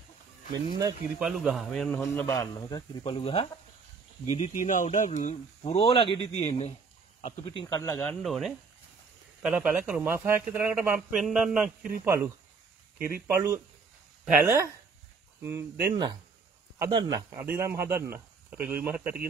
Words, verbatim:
මෙන්න කිරිපලු ගහ. මෙන්න හොන්න බලන්න. ඔක කිරිපලු ගහ. ගෙඩි තියෙනවා උඩ පුරෝලා ගෙඩි තියෙන්නේ. අතු පිටින් කඩලා ගන්න ඕනේ. පැල පැල කරු මාස හයක් විතරකට මම පෙන්නන්නම් කිරිපලු. කිරිපලු පැල දෙන්න. හදන්න. අද ඉඳන් හදන්න. අපේ ගොවි මහත්තයාට